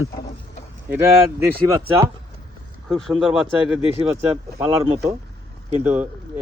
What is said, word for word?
এটা দেশি বাচ্চা, খুব সুন্দর বাচ্চা। এটা দেশি বাচ্চা পালার মতো, কিন্তু